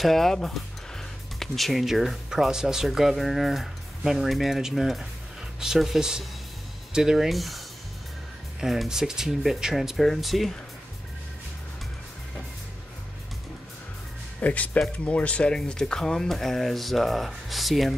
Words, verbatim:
tab. You can change your processor governor, memory management, surface dithering, and sixteen bit transparency. Expect more settings to come as uh, C M